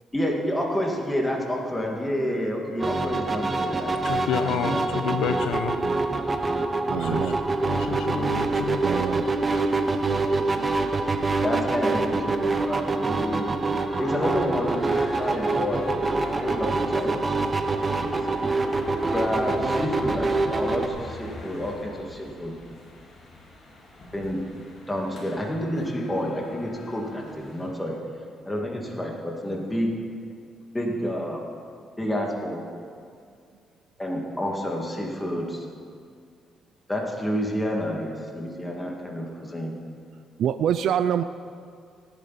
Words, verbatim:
Yeah, yeah, of course, yeah, that's awkward. Yeah, yeah, yeah, okay, yeah, awkward is not good. Check your um, check your back channel. Message. Alright, that's kind of interesting. It's a little bit more than seafood, all kinds of seafood been done together. I don't think it's actually oil. I think it's cooked actually, not soy. I don't think it's fried, but it's in a big, big, uh, big ass bowl, and all sort of seafoods. That's Louisiana. It's Louisiana kind of cuisine. What what's y'all number?